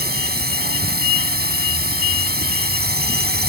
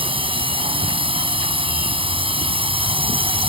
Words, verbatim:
(no speech)